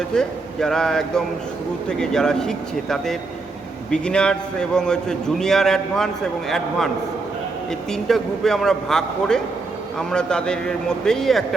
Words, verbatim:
যারা একদম শুরু থেকে যারা শিখছে তাদের বিগিনার্স এবং হচ্ছে জুনিয়র অ্যাডভান্স এবং অ্যাডভান্স এই তিনটা গ্রুপে আমরা ভাগ করে আমরা তাদের মধ্যেই একটা